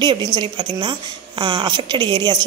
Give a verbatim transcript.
எப்படி அப்படின்னு சொல்லி பார்த்தீங்கன்னா அஃபெக்டட் ஏரியாஸ்